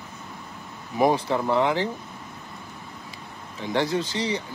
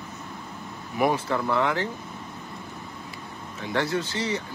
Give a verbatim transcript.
Monster maaring. And as you see,